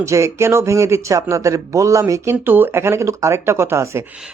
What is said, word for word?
যে কেন ভেঙে দিচ্ছে আপনাদের বললামই, কিন্তু এখানে কিন্তু আরেকটা কথা আছে।